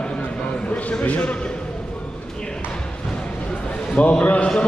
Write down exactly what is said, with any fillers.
Бал краска.